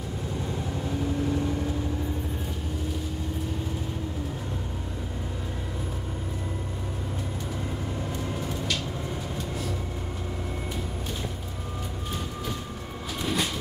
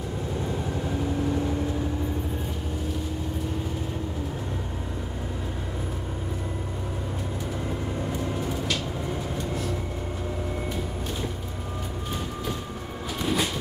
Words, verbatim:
(no speech)